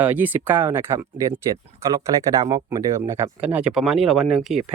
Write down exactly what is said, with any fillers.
เอ่อยี่สิบเก้านะครับเดือนเจ็ดก็กรกฎาคมเหมือนเดิมนะครับก็น่าจะประมาณนี้แหละวันนึงที่